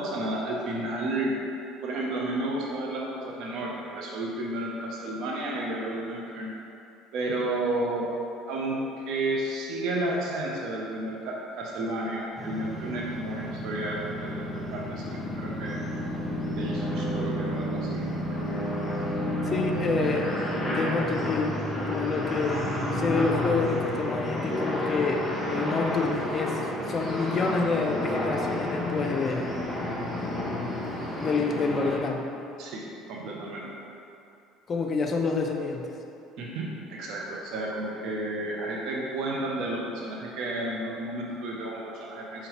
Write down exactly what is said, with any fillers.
pasa nada. Al final, por ejemplo, a mí me gusta ver las cosas en orden. Eso vi primero en Castlevania y luego en Journey. Pero aunque sigue la esencia del primer Ca- Castlevania, él no tiene como una historia de, de, de fantasía. Creo que el Sorcerer o algo así. Sí, eh, tengo entendido por lo que se ve el juego de Castlevania, que como que el Nocturne es, son millones de, de generaciones después de, del, del original. Sí, completamente. Como que ya son los descendientes. Ujú, exacto, o sea, como que la gente cuenta de los personajes que en algún momento tuvieron un personaje